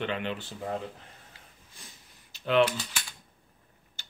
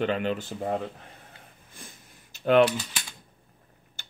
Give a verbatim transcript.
that I notice about it. Um,